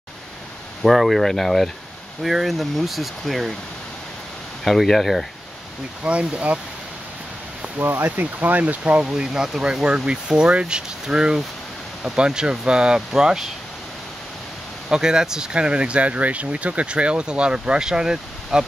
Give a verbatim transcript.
Where are we right now, Ed? We are in the Moose's clearing. How did we get here? We climbed up. Well, I think climb is probably not the right word. We foraged through a bunch of uh, brush. Okay, that's just kind of an exaggeration. We took a trail with a lot of brush on it up